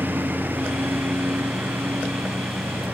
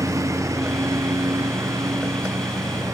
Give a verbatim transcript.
(no speech)